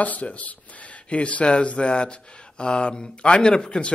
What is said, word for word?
justice. He says that um, I'm going to consider